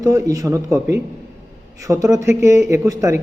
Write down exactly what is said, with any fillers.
তো ই সনদ কপি সতেরো থেকে একুশ তারিখ